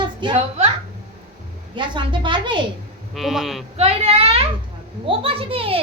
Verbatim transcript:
Gas আনতে পারবে? কই রে ও পাশে দে।